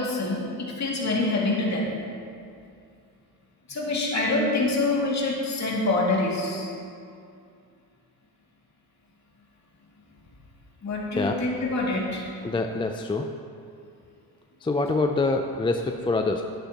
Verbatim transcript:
person, it feels very heavy to them. So we sh- I don't think so. We should set boundaries. What do you Yeah, think about it? that that's true. So what about the respect for others?